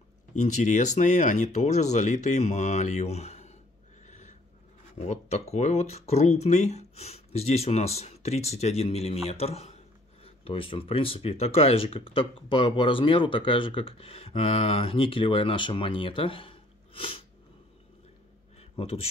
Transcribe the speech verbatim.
Интересные, они тоже залиты эмалью. Вот такой вот крупный. Здесь у нас тридцать один миллиметр. То есть он, в принципе, такая же, как так, по, по размеру, такая же, как э, никелевая наша монета. Вот тут еще